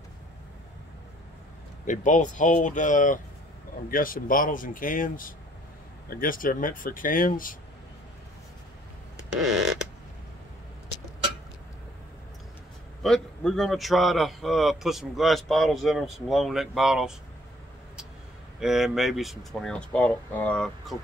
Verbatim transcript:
They both hold, uh, I'm guessing, bottles and cans. I guess they're meant for cans. But we're going to try to uh, put some glass bottles in them, some long neck bottles, and maybe some twenty ounce bottle, uh, Coke